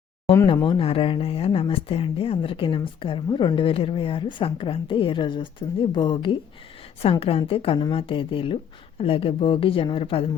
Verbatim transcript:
ఓం నమో నారాయణయ్య. నమస్తే అండి, అందరికీ నమస్కారము. రెండు వేల ఇరవై ఆరు సంక్రాంతి ఏ రోజు వస్తుంది? భోగి, సంక్రాంతి, కనుమ తేదీలు. అలాగే భోగి జనవరి పదమూడు,